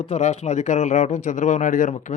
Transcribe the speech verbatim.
ప్రభుత్వం రాష్ట్రంలో అధికారులు రావడం, చంద్రబాబు నాయుడు గారు ముఖ్యమంత్రి